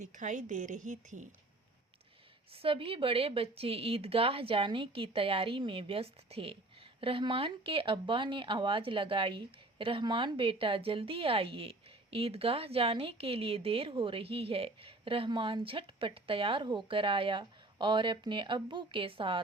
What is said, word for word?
दिखाई दे रही थी। सभी बड़े बच्चे ईदगाह जाने की तैयारी में व्यस्त थे। रहमान के अब्बा ने आवाज़ लगाई, रहमान बेटा जल्दी आइए, ईदगाह जाने के लिए देर हो रही है। रहमान झटपट तैयार होकर आया और अपने अब्बू के साथ